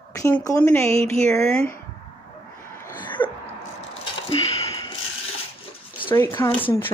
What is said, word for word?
pink lemonade here. Straight concentrate.